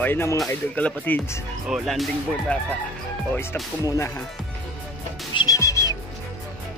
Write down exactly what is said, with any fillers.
O, ayun na mga idol kalapatids. O, landing board ata. O, stop ko muna ha.